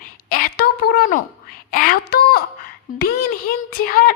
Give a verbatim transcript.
এত পুরনো, এত দিনহীন চেহারা